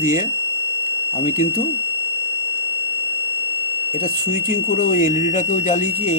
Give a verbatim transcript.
দিয়ে আমি কিন্তু এটা সুইচিং করে ওই এলইডিটাকেও জ্বালিয়েছি।